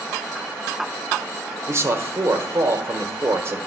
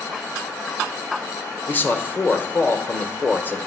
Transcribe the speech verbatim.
We saw four fall from the fort at